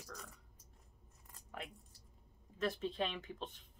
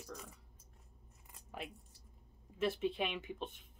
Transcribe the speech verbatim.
Or, like, this became people's